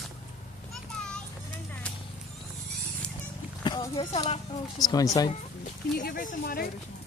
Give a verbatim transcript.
Oh, here's Ella. Oh, let's go inside. Can you give her some water?